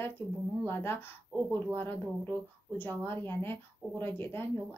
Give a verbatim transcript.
ki, bununla da uğurlara doğru ucalar, yəni uğura gedən yol